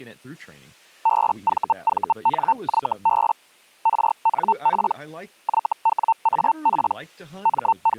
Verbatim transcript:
it through training. We can get to that later. But yeah, I was, um, I, I, I like, I never really liked to hunt, but I was